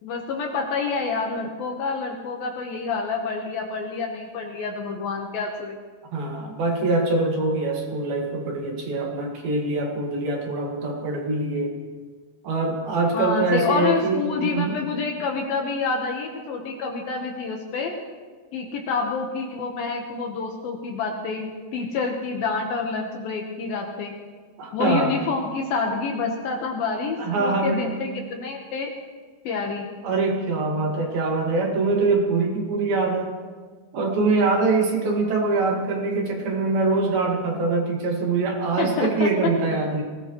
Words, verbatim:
बस तुम्हें पता ही है यार, लड़कों का लड़कों का तो यही हाल है, पढ़ लिया पढ़ लिया, नहीं पढ़ लिया तो भगवान क्या करे। हाँ बाकी यार चलो जो भी है, स्कूल लाइफ तो बड़ी अच्छी है, अपना खेल लिया कूद लिया थोड़ा बहुत, पढ़ भी लिए। और आजकल हाँ तो सही। ऐसे और है कि स्कूल जीवन पे हम्म, मुझे एक कविता भी याद आई, एक छोटी कविता भी थी उस पे, कि किताबों की वो महक, वो दोस्तों की बातें, टीचर की डांट और लंच ब्रेक की रातें, वो हाँ यूनिफॉर्म की सादगी, बजता था बारी, हाँ स्कूल के दिन हाँ। थे कितने थे प्यारी। अरे क्या बात है, क्या बात है यार, तुम्हें तो ये पूरी की पूरी याद है। और तुम्हें याद है इसी कविता को याद करने के चक्कर में मैं रोज डांट खाता था टीचर से, मुझे आज तक ये कविता याद है।